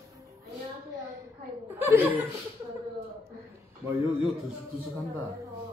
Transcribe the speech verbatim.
안녕하세요, 북한입니다. 막 요 요 두둑한다.